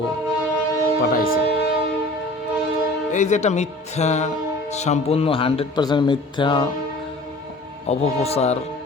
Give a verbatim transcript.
পাঠাইছে। এই যে একটা মিথ্যা, সম্পূর্ণ হান্ড্রেড পার্সেন্ট মিথ্যা অপপ্রচার